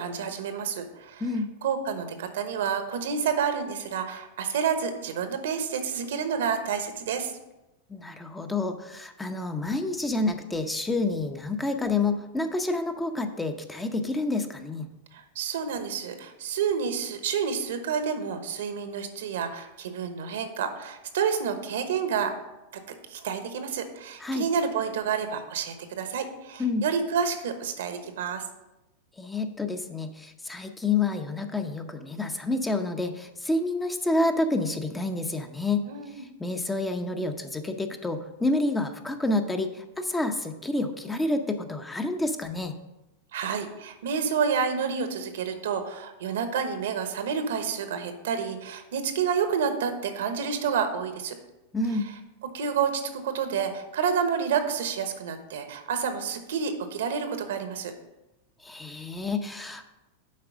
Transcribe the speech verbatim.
感じ始めます。うん、効果の出方には個人差があるんですが、焦らず自分のペースで続けるのが大切です。なるほど。あの、毎日じゃなくて週に何回かでも何かしらの効果って期待できるんですかね。そうなんです。週に数週に数回でも睡眠の質や気分の変化、ストレスの軽減がか期待できます。気はい。になるポイントがあれば教えてください。うん。より詳しくお伝えできます。えーっとですね、最近は夜中によく目が覚めちゃうので、睡眠の質が特に知りたいんですよね。うん。瞑想や祈りを続けていくと、眠りが深くなったり、朝すっきり起きられるってことはあるんですかね。はい。瞑想や祈りを続けると、夜中に目が覚める回数が減ったり、寝つきが良くなったって感じる人が多いです。うん。呼吸が落ち着くことで、体もリラックスしやすくなって、朝もすっきり起きられることがあります。へえ。